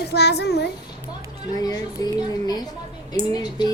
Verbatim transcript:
Lazım mı? Hayır, değil Emir. Emir değil.